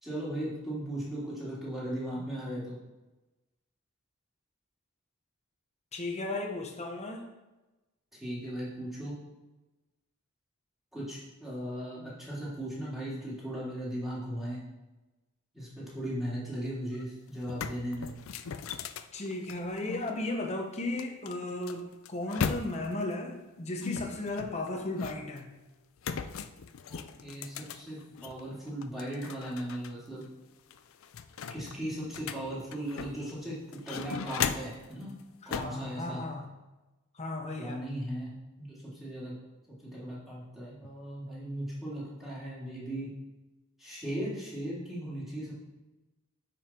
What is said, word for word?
चलो भाई तुम पूछ लो कुछ अगर तुम्हारे दिमाग में आ रहा है तो। ठीक है भाई, पूछता हूँ मैं। ठीक है भाई पूछो। कुछ अ, अच्छा सा पूछना भाई जो थोड़ा मेरा दिमाग घुमाए, जिसमें थोड़ी मेहनत लगे मुझे जवाब देने में। ठीक है भाई, अब ये बताओ कि अ, कौन सा मैमल है जिसकी सबसे ज़्यादा पावरफुल बाइट है? ये सबसे पावरफुल बाइट वाला मैमल मतलब किसकी सबसे पावरफुल, मतलब जो सबसे तगड़ा काट है ना, कौन सा हाँ हाँ ऐसा हाँ हाँ वही है। प्राणी है जो सबसे ज्यादा सबसे तगड़ा काटता है? अ, भाई मुझको लगता है मे बी शेर, शेर की होनी चाहिए सब।